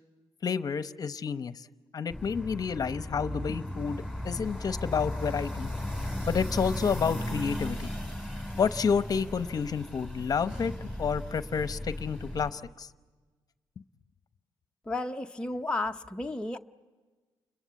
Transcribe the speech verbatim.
flavors is genius. And it made me realize how Dubai food isn't just about variety, but it's also about creativity. What's your take on fusion food? Love it or prefer sticking to classics? Well, if you ask me,